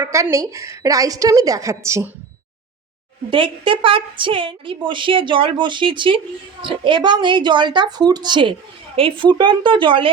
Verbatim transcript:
দরকার নেই, রাইসটা আমি দেখাচ্ছি। দেখতে পাচ্ছেন বসিয়ে জল বসিয়েছি এবং এই জলটা ফুটছে। এই ফুটন্ত জলে